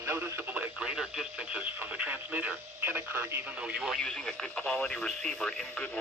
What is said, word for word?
noticeable at greater distances from the transmitter, can occur even though you are using a good quality receiver in good